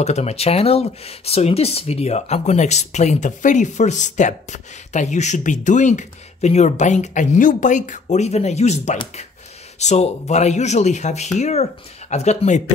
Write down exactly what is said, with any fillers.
Welcome to my channel. So in this video I'm going to explain the very first step that you should be doing when you're buying a new bike or even a used bike. So what I usually have here, I've got my